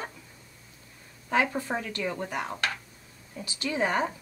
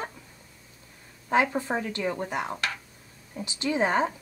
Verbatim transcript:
I prefer to do it without. And to do that,